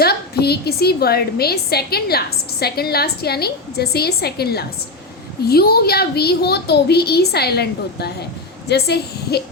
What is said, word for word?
जब भी किसी वर्ड में सेकंड लास्ट, सेकंड लास्ट यानी जैसे ये सेकंड लास्ट यू या वी हो तो भी ई साइलेंट होता है। जैसे